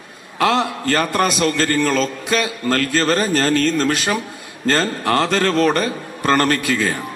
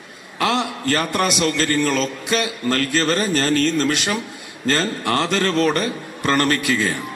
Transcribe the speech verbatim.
ആ യാത്രാ സൗകര്യങ്ങളൊക്കെ നൽകിയവരെ ഞാൻ ഈ നിമിഷം ഞാൻ ആദരവോടെ പ്രണമിക്കുകയാണ്.